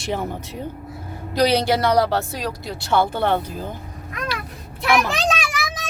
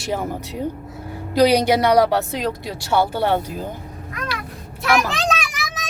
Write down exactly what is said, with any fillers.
şey anlatıyor. Diyor yengenin alabası yok diyor. Çaldılar diyor. Ama çaldılar ama